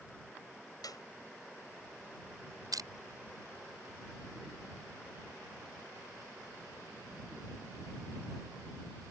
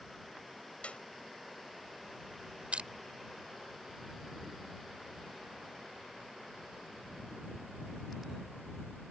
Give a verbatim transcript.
(no speech)